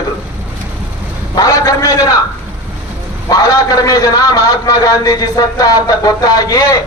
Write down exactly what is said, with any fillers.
ಬಹಳ ಕಡಿಮೆ ಜನ ಬಹಳ ಕಡಿಮೆ ಜನ ಮಹಾತ್ಮ ಗಾಂಧೀಜಿ ಸತ್ತ ಅಂತ ಗೊತ್ತಾಗಿ